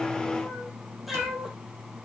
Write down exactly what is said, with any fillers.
(no speech)